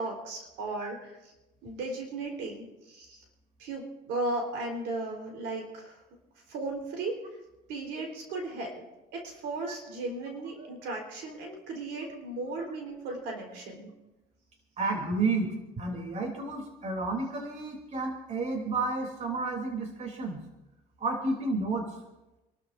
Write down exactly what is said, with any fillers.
talks or dignity, pu- uh, and uh, like phone free periods could help. It force genuinely interaction and create more meaningful connection. Agreed. And A I tools, ironically, can aid by summarizing discussions or keeping notes.